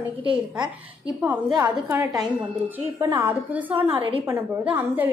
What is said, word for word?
பண்ணிக்கிட்டே இருப்பேன். இப்போ வந்து அதுக்கான டைம் வந்துருச்சு. இப்போ நான் அது புதுசாக நான் ரெடி பண்ணும்பொழுது அந்த